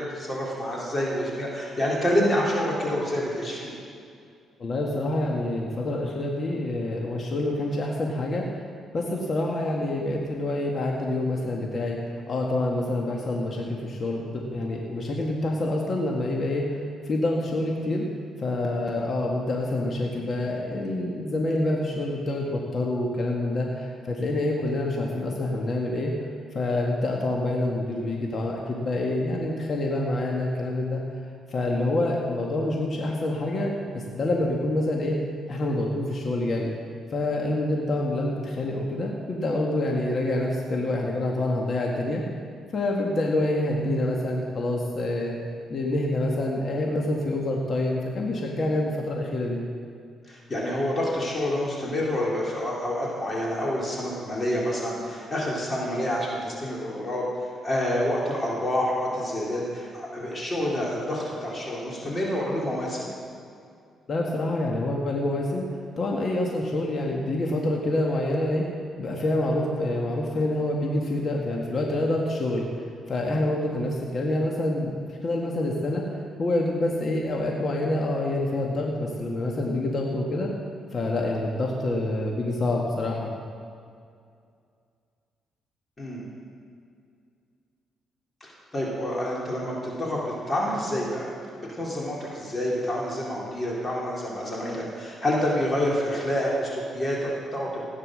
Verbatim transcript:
بتتصرّف معاه إزاي يعني كلّمني عن شغلك كده وإزاي بتعيش فيه؟ والله بصراحة يعني الفترة الأخيرة دي آآ هو الشغل ما كانش أحسن حاجة، بس بصراحة يعني بقيت اللي هو إيه، باعدّي اليوم مثلًا بتاعي، آه طبعًا مثلًا بيحصل مشاكل في الشغل بت يعني المشاكل دي بتحصل أصلًا لمّا يبقى إيه، في ضغط شغل كتير، فا آه بيبدأ مثلًا مشاكل بقى، الزمايل بقى في الشغل بيبدؤوا يتوتّروا وكلام من ده، فتلاقينا إيه، كُلّنا مش عارفين أصلًا إحنا بنعمل إيه، فنبدأ طبعًا بقى هنا المدير بييجي طبعًا أكيد بقى إيه، يعني نتخانق بقى معانا الكلام من ده، فاللي هو الموضوع مش بيمشي أحسن حاجة، بس ده لمّا بيكون مثلًا إيه، إحنا مضغوطين في الشغل جامد، فالمدير طبعًا لمّا بنتخانق وكده بيبدأ برضه يعني يراجع نفسه كده اللي هو إحنا كده طبعًا هنضيّع الدنيا، فبيبدأ اللي هو إيه، يهدّينا مثلًا خلاص ن نهدى مثلًا، عيب مثلًا في overtime فكان بيشجعني يعني الفترة الأخيرة دي. يعني هو ضغط الشغل ده مستمر والّا بيبقى في أو أوقات معيّنة، أول السنة المالية مثلًا، آخر السنة المالية عشان تسليم الأوردرات، آآ وقت الأرباح، وقت الزيادات، ع ب الشغل ده الضغط بتاع الشغل مستمر والّا له مواسم؟ لأ بصراحة يعني هو بيبقى ليه مواسم، طبعًا أي أصلًا شغل يعني بييجي فترة كده معيّنة إيه، بيبقى فيها معروف معروف فيها إن هو بييجي فيه ده يعني في الوقت ده ضغط الشغل، فإحنا برضه كان نفس الكلام، يعني مثلًا خلال مثلًا السنة هو يا دوب بس إيه، أوقات معيّنة آه هي اللي فيها الضغط، بس لمّا مثلًا بييجي ضغط وكده، فلأ يعني الضغط بييجي صعب بصراحة. إمم. طيب وأنت لمّا بتتضغط بتتعامل إزاي بقى؟ بتنظّم وقتك إزاي، بتتعامل إزاي مع مديرك، بتتعامل مع ز مع زمايلك، هل ده بيغيّر في أخلاقك وسلوكياتك وبتاع وتب